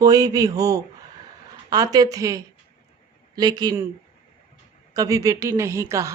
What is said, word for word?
कोई भी हो आते थे, लेकिन कभी बेटी नहीं कहा।